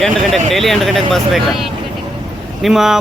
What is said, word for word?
ಎಂಟು ಗಂಟೆಗೆ ಡೈಲಿ ಎಂಟು ಗಂಟೆಗೆ ಬಸ್ ಬೇಕಾ? ನಿಮ್ಮ